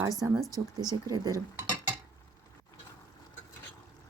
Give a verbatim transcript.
varsanız çok teşekkür ederim.